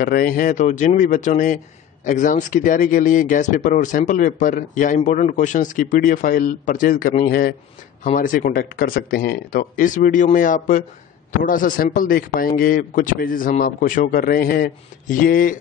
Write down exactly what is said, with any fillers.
कर रहे हैं। तो जिन भी बच्चों ने एग्ज़ाम्स की तैयारी के लिए गैस पेपर और सैम्पल पेपर या इम्पोर्टेंट क्वेश्चंस की पीडीएफ फाइल परचेज़ करनी है, हमारे से कांटेक्ट कर सकते हैं। तो इस वीडियो में आप थोड़ा सा सैंपल देख पाएंगे, कुछ पेजेस हम आपको शो कर रहे हैं। ये